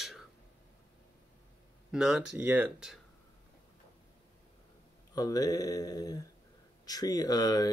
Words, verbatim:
Not yet. Ale. Tree eye.